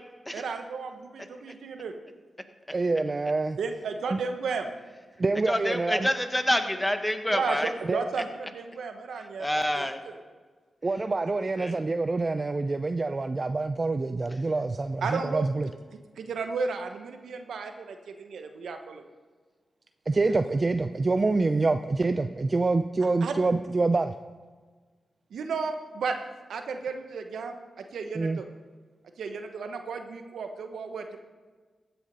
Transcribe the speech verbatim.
era ko wa bubi to bi tinga de eh na de cho de kwem de cho de cho cho da ki da de kwem ba de cho de kwem era nya ah wo no ba do ni na san Diego do na na ko je ban jal wan ja ban polo je jal ji lo sam ba ko ki jara lo era an mi bien ba to na che ki ngere bu ya ko chế tục chế tục chúa muốn niệm nhọc chế tục chúa chúa chúa chúa bal. You know, but I can tell you the job. I say you know, I say you know, I know what we walk, what what.